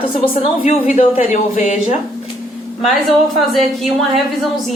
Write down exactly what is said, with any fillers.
Então, se você não viu o vídeo anterior, veja. Mas eu vou fazer aqui uma revisãozinha